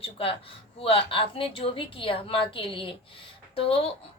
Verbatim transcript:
चुका हुआ, आपने जो भी किया माँ के लिए, तो